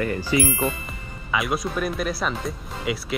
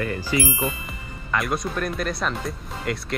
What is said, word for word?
el cinco. Algo súper interesante es que